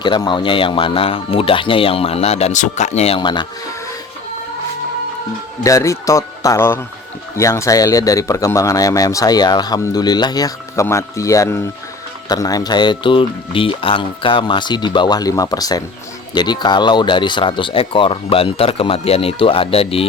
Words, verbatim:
kira maunya yang mana, mudahnya yang mana, dan sukanya yang mana. Dari total yang saya lihat dari perkembangan ayam-ayam saya, alhamdulillah ya, kematian ternak ayam saya itu di angka masih di bawah lima persen. Jadi kalau dari seratus ekor banter, kematian itu ada di